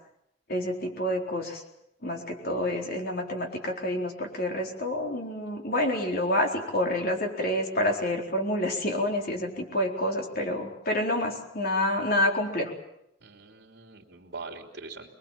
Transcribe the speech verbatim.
ese tipo de cosas. Más que todo es, es la matemática que vimos, porque el resto, bueno, y lo básico, reglas de tres para hacer formulaciones y ese tipo de cosas, pero, pero no más, nada, nada complejo. Mm, vale, interesante.